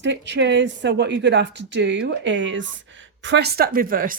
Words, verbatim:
stitches. So what you're going to have to do is press that reverse